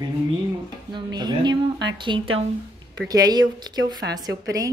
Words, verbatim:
No mínimo. No mínimo. Tá, aqui então, porque aí o que, que eu faço? Eu prendo.